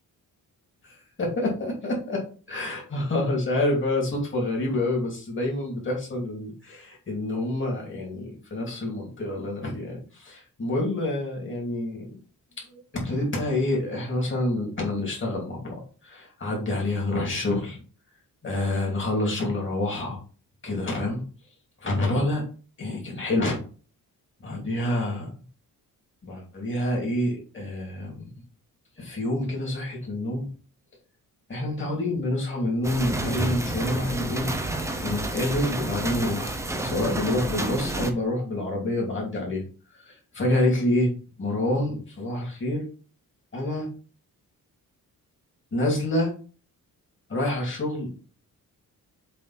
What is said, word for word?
آه، مش عارف، هي صدفة غريبة أوي، بس دايما بتحصل إن إن هما يعني في نفس المنطقة اللي أنا فيها يعني. المهم آه، يعني ابتديت بقى إيه، إحنا مثلا كنا بنشتغل مع بعض، أعدي عليها نروح الشغل، آه نخلص شغل نروحها كده، فاهم؟ فالموضوع ده يعني كان حلو. بعديها بعديها إيه آه في يوم كده صحيت من النوم. إحنا متعودين بنصحى من النوم نتكلم شوية ونتقابل وبعدين نروح، سواء بنروح بالباص أو بروح بالعربية بعدي عليها. فجأة قالت لي إيه، مروان صباح الخير، أنا نازلة رايحة الشغل